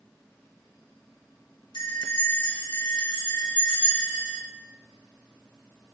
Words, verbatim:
(no speech)